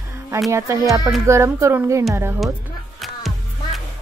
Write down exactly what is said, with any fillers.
आणि आता हे आपण गरम करून घेणार आहोत।